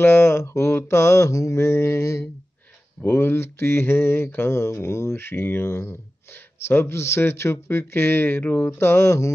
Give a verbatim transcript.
होता हूँ मैं, बोलती है खामोशियाँ, सबसे छुप के रोता हूँ।